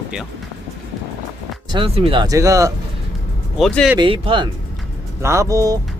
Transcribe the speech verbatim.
볼게요. 찾았습니다. 제가 어제 매입한 라보